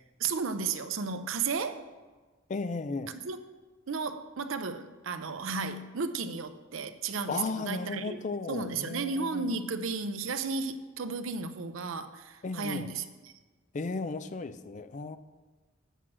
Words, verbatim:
そうなんですよ。その風ええ、ええ、風の、まあ、多分、あの、はい、向きによって違うんですけど、ああ、大なるほ体、そうなんでど。すよね。日本に行く便、東に飛ぶ便の方がええ、早いんですよね。ええ、ええ面白いですね。ああ、